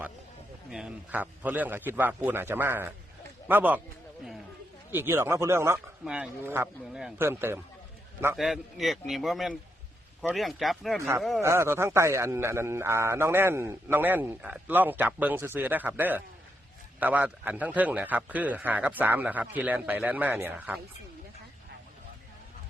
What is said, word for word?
ครับเพราะเรื่องก็คิดว่าปูน่าจะมามาบอกอีกอยู่ดอกเนาะเพราะเรื่องเนาะมาอยู่ครับเพิ่มเติมเนาะแต่เด็กนี่ว่าแม่นพอเรื่องจับเนี่ยครับเออตัวทั้งไตอันอันอ่าน้องแน่นน้องแน่นล่องจับเบิ้งซื้อได้ครับเด้อแต่ว่าอันทั้งเทิงเนี่ยครับคือหากับสามนะครับที่แลนไปแลนมาเนี่ยครับ